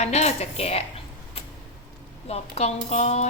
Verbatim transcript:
เนอร์จะแกะรอบกล้องก่อน